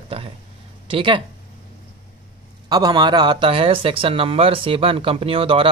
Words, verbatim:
सकता है। ठीक है, अब हमारा आता है सेक्शन नंबर सेवन, कंपनियों द्वारा